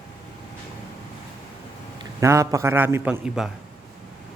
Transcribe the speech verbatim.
Napakarami pang iba.